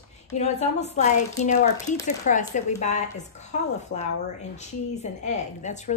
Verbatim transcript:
You know, it's almost like, you know, our pizza crust that we buy is cauliflower and cheese and egg. That's really